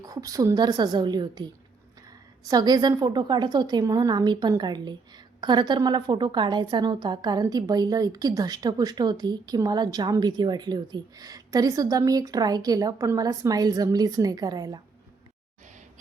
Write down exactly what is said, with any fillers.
खूप सुंदर सजवली होती. सगळेजण फोटो काढत होते म्हणून आम्ही पण काढले. खरं तर मला फोटो काढायचा नव्हता, कारण ती बैलं इतकी धष्टपुष्ट होती की मला जाम भीती वाटली होती. तरीसुद्धा मी एक ट्राय केलं, पण मला स्माईल जमलीच नाही करायला.